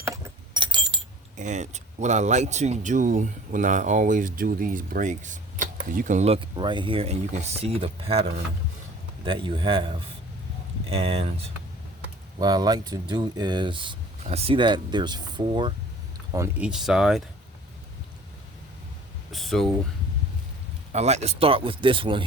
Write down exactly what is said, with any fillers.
And what I like to do when I always do these brakes, you can look right here and you can see the pattern that you have. And what I like to do is, I see that there's four on each side. So I like to start with this one here.